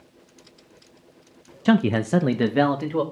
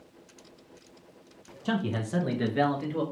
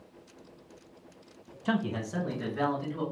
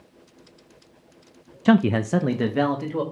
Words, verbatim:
Chunky has suddenly developed into a